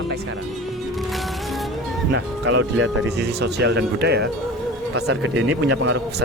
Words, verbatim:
sampai sekarang. Nah, kalau dilihat dari sisi sosial dan budaya, Pasar Gede ini punya pengaruh besar